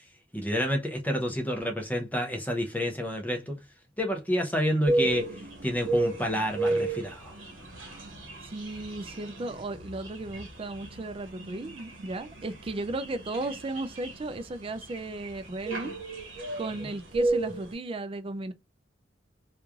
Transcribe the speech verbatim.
Y literalmente este ratoncito representa esa diferencia con el resto, de partida sabiendo que tiene como un paladar más refinado. Sí, cierto. Oh, lo otro que me gusta mucho de Ratatouille, ¿ya? Es que yo creo que todos hemos hecho eso que hace Remy con el queso y la frutilla de combinar.